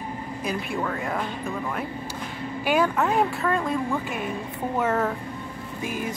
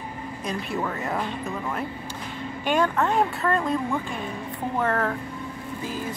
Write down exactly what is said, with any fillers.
in Peoria, Illinois. And I am currently looking for these